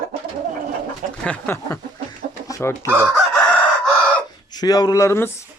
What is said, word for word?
Çok güzel. Şu yavrularımız